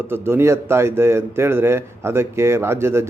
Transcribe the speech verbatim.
ಧ್ವನಿ ಎತ್ತಾ ಇದೆ ಅಂತೇಳಿದ್ರೆ ಅದಕ್ಕೆ ರಾಜ್ಯದ